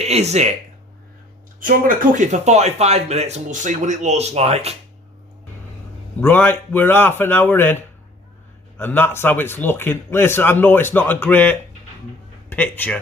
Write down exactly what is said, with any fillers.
is it? So I'm going to cook it for forty-five minutes and we'll see what it looks like. Right, we're half an hour in and that's how it's looking. Listen, I know it's not a great picture,